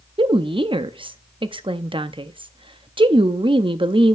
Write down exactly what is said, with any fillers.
Two years!" exclaimed Dantès. "Do you really believe, M.